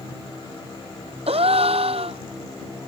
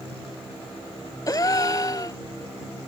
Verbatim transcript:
(no speech)